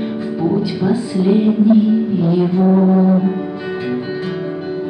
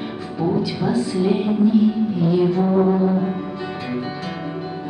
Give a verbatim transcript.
путь последний его.